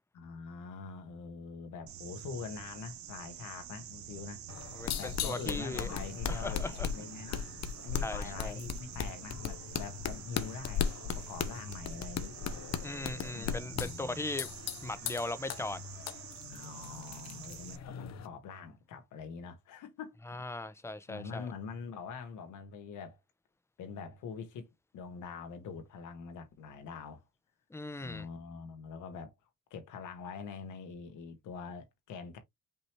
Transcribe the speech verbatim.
อ่าเออแบบโหสู้กันนานนะหลายฉากนะคุณฟิวนะเป็นเป็นตัวที่ไปทีเดียวเป็นไงเนาะอันนี้ปล่อยอะไรที่ไม่แตกนะแบบแบบแบบฮิวได้ประกอบร่างใหม่อะไรอืมอืมเป็นเป็นตัวที่หมัดเดียวเราไม่จอดอ๋อมันประกอบร่างกลับอะไรอย่างนี้เนาะอ่าใช่ใช่ใช่มันเหมือนมันบอกว่ามันบอกมันไปแบบเป็นแบบผู้พิชิตดวงดาวไปดูดพลังมาจากหลายดาวอืมแล้วก็แบบเก็บพลังไว้ในในอีตัวแกน